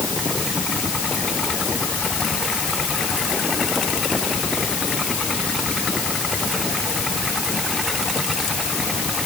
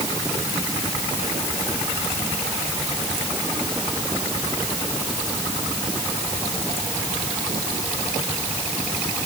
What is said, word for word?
(no speech)